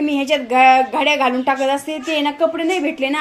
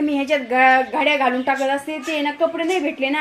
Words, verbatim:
मी ह्याच्यात घड्या घालून टाकत असते, ते ना कपडे नाही भेटले ना